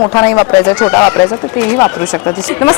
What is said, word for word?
मोठा नाही वापरायचा, छोटा वापरायचा तर तेही वापरू शकता. नमस्कार.